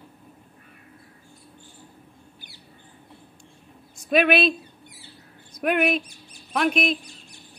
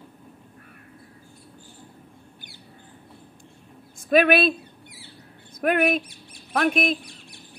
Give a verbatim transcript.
Squirry, Squirry, Funky.